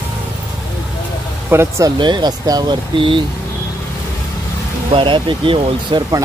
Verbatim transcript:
परत चाललोय रस्त्यावरती बऱ्यापैकी ओलसर पण